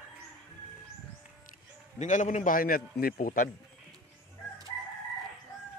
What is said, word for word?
Ding, alam mo yung bahay ni, ni Putad?